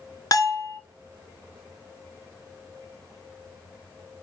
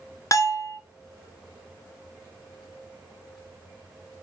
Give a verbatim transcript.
(no speech)